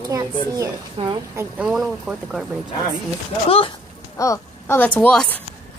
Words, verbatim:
Can't see it. Huh? I, I want to record the car, but I can't see it. Oh, oh, oh, that's wasp.